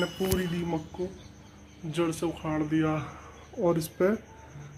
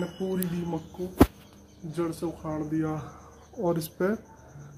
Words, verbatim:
पूरी दीमक को जड़ से उखाड़ दिया और इस पे